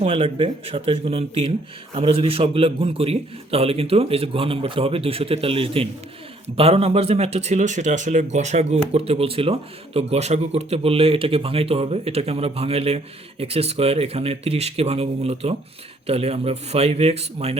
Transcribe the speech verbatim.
সময় লাগবে সাতাশ গুণন তিন। আমরা যদি সবগুলো গুণ করি তাহলে কিন্তু এই যে ঘ নম্বরটা হবে দুইশো তেতাল্লিশ দিন। বারো নাম্বার যে ম্যাথটা ছিল সেটা আসলে গসাগু করতে বলছিল। তো গসাগু করতে বললে এটাকে ভাঙাইতে হবে। এটাকে আমরা ভাঙাইলে এক্স স্কোয়ার, এখানে তিরিশকে ভাঙাবো মূলত, তাহলে আমরা ফাইভ এক্স মাইনাস